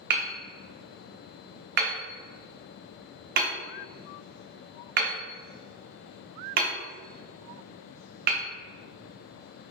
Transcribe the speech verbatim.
(no speech)